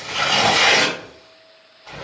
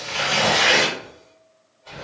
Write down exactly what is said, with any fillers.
(no speech)